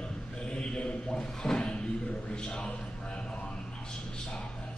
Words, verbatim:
At any given point in time, you could reach out and grab on and possibly stop that.